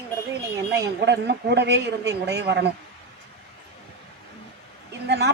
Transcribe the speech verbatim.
நீங்கள் என்ன என் கூட இன்னும் கூடவே இருந்து என் கூடவே வரணும். இந்த